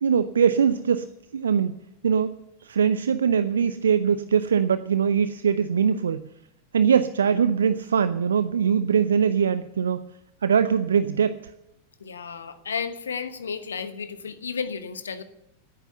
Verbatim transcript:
you know, patience just, I mean, you know, friendship in every state looks different, but you know, each state is meaningful. And yes, childhood brings fun, you know, youth brings energy, and you know, adulthood brings depth. Yeah, and friends make life beautiful even during struggle.